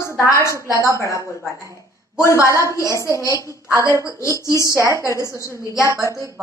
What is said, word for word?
सिद्धार्थ शुक्ला का बड़ा बोलबाला है। बोलबाला भी ऐसे है कि अगर वो एक चीज शेयर कर दे सोशल मीडिया पर तो एक